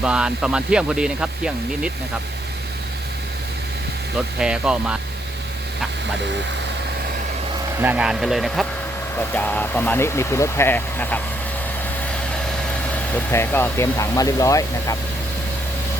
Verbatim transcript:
ประมาณประมาณเที่ยงพอดีนะครับเที่ยงนิดๆนะครับรถแพก็มาอ่ะมาดูหน้างานกันเลยนะครับก็จะประมาณนี้นี่คือรถแพนะครับรถแพก็เตรียมถังมาเรียบร้อยนะครับ